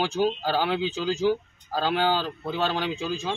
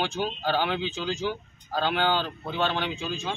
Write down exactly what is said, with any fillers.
छूँ और आमे भी चलुछूँ और आम परिवार माने भी चलुछन।